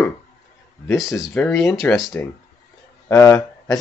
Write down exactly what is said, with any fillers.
Hmm. This is very interesting. Uh, has